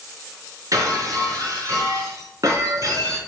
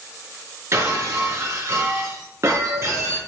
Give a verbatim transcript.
(no speech)